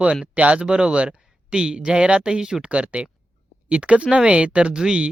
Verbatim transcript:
पण त्याचबरोबर ती जाहिरातही शूट करते. इतकंच नव्हे तर जुई